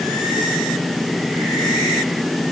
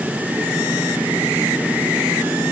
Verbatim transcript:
(no speech)